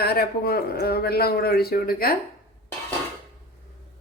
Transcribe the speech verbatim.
അരപ്പ് വെള്ളം കൂടെ ഒഴിച്ചു കൊടുക്കുക.